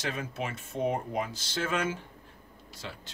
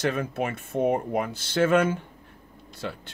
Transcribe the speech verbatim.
seven point four one seven. So